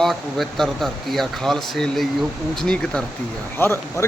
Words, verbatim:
ਆ ਪਵਿੱਤਰ ਧਰਤੀ ਆ, ਖਾਲਸੇ ਲਈ ਉਹ ਪੂਜਨੀਕ ਧਰਤੀ ਆ। ਹਰ